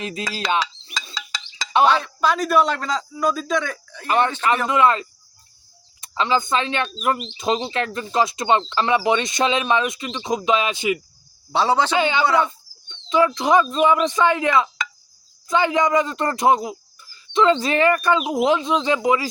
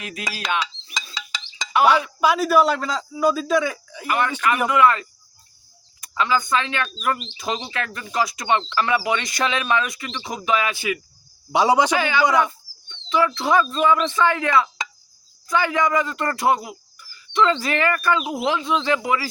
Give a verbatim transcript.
দিয়া ভাই পানি দেওয়া লাগবে না নদীর ধারে আমার কান্দুরায় আমরা চাই না একজন ঠকুক একজন কষ্ট পাক আমরা বরিশালের মানুষ কিন্তু খুব দয়াশীল ভালোবাসা তোরা ঠক আমরা চাই না চাই না আমরা যে তোরা ঠকু তোরা যে কালকে হলছো যে বরিশাল